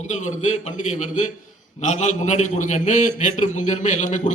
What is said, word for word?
பொங்கல் வருது, பண்டிகை வருது, நாலு நாள் முன்னாடியே கொடுங்கன்னு நேற்று முன்தினமே எல்லாமே